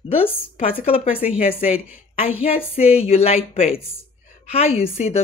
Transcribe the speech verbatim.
This particular person here said, I hear say you like pets. How you see this